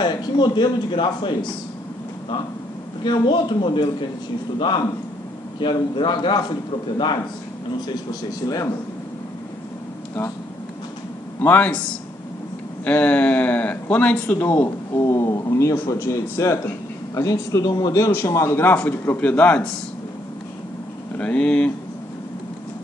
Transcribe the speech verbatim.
É, que modelo de grafo é esse? Tá? Porque o outro modelo que a gente tinha estudado, que era o grafo de propriedades, eu não sei se vocês se lembram, tá? Mas é, quando a gente estudou o, o Neo four j, etcétera, a gente estudou um modelo chamado grafo de propriedades. Espera aí.